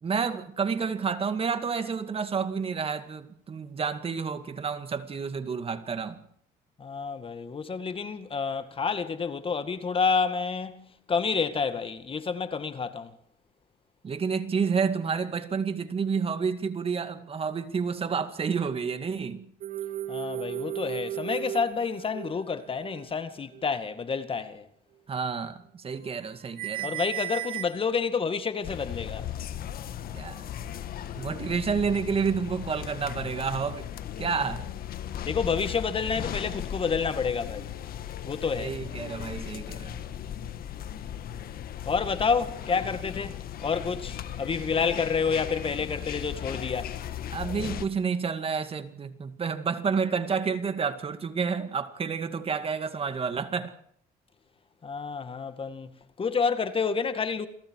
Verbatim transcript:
मैं कभी कभी खाता हूँ, मेरा तो ऐसे उतना शौक भी नहीं रहा है, तो तुम जानते ही हो कितना उन सब चीजों से दूर भागता रहा हूँ। हाँ भाई वो सब लेकिन अ, खा लेते थे वो तो, अभी थोड़ा मैं कम ही रहता है भाई, ये सब मैं कम ही खाता हूँ। लेकिन एक चीज है, तुम्हारे बचपन की जितनी भी हॉबीज थी, बुरी हॉबीज थी, वो सब अब सही हो गई है नहीं। हाँ भाई वो तो है, समय के साथ भाई इंसान ग्रो करता है ना, इंसान सीखता है, बदलता है। हाँ सही कह रहे हो, सही कह रहे और भाई हो। अगर कुछ बदलोगे नहीं तो भविष्य कैसे बदलेगा? मोटिवेशन लेने के लिए भी तुमको कॉल करना पड़ेगा हो क्या? देखो भविष्य बदलना है तो पहले खुद को बदलना पड़ेगा भाई, वो तो है। सही कह रहे हो भाई, सही कह रहे और बताओ क्या करते थे, और कुछ अभी फिलहाल कर रहे हो या फिर पहले करते थे जो छोड़ दिया? हो। अभी कुछ नहीं चल रहा है ऐसे। प- बचपन में कंचा खेलते थे, अब छोड़ चुके हैं। अब खेलेंगे तो क्या कहेगा समाज वाला। हाँ हाँ, अपन कुछ और करते होगे ना, खाली लूट